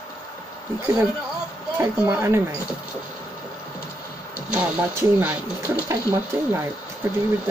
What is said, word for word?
He could have taken my enemy. No, my teammate. He could have taken my teammate, but he was